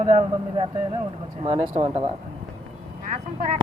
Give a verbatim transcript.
మన ఇష్టం అంటవా?